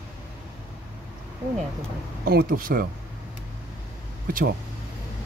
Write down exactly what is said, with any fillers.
오네, 그거. 아무것도 없어요. 그쵸?